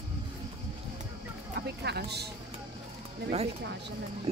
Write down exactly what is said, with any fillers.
I'll be cash. Let me right. pay cash and then